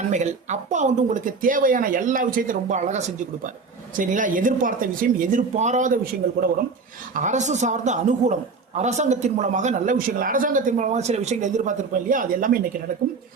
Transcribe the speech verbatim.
நன்மைகள். அப்பா வந்து உங்களுக்கு தேவையான எல்லா விஷயத்தையும் ரொம்ப அழகாக செஞ்சு கொடுப்பாரு. சரிங்களா? எதிர்பார்த்த விஷயம், எதிர்பாராத விஷயங்கள் கூட வரும். அரசு சார்ந்த அனுகூலம், அரசாங்கத்தின் மூலமாக நல்ல விஷயங்கள், அரசாங்கத்தின் மூலமாக சில விஷயங்கள் எதிர்பார்த்திருப்போம் இல்லையா, அது எல்லாமே இன்னைக்கு நடக்கும்.